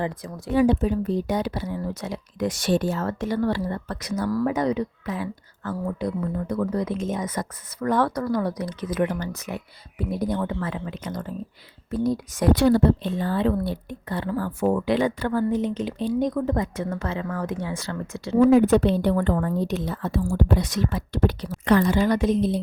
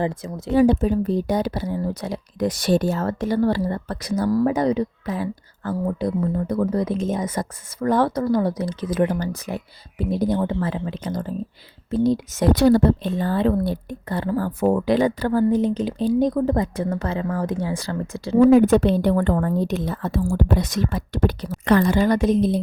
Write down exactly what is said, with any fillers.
അടിച്ചും കുടിച്ച് കണ്ടപ്പോഴും വീട്ടുകാർ പറഞ്ഞതെന്ന് വെച്ചാൽ ഇത് ശരിയാവത്തില്ലെന്ന് പറഞ്ഞതാണ്. പക്ഷെ നമ്മുടെ ഒരു പ്ലാൻ അങ്ങോട്ട് മുന്നോട്ട് കൊണ്ടുപോയതെങ്കിൽ അത് സക്സസ്ഫുൾ ആവത്തുള്ളൂ എന്നുള്ളത് എനിക്കിതിലൂടെ മനസ്സിലായി. പിന്നീട് ഞാൻ അങ്ങോട്ട് മരം വരയ്ക്കാൻ തുടങ്ങി. പിന്നീട് ശരിച്ചു വന്നപ്പം എല്ലാവരും ഒന്ന് ഞെട്ടി. കാരണം ആ ഫോട്ടോയിൽ അത്ര വന്നില്ലെങ്കിലും എന്നെ കൊണ്ട് പറ്റുന്ന പരമാവധി ഞാൻ ശ്രമിച്ചിട്ടുണ്ട്. മൂന്നടിച്ച പെയിൻറ്റ് അങ്ങോട്ട് ഉണങ്ങിയിട്ടില്ല, അതങ്ങോട്ട് ബ്രഷിൽ പറ്റി പിടിക്കുന്നു. കളറുകൾ അതിലെങ്കിലും